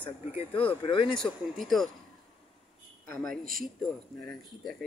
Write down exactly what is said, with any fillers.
Salpiqué todo, pero ven esos puntitos amarillitos, naranjitas que hay.